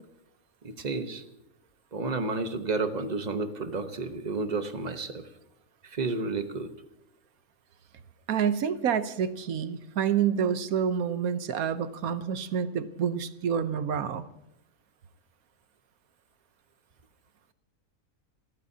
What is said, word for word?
It is. But when I manage to get up and do something productive, even just for myself, it feels really good. I think that's the key, finding those little moments of accomplishment that boost your morale.